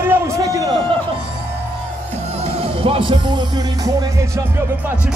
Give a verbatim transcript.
하고 이 새끼들아. 밤새 모여 들인 고래 애참 벽을 마치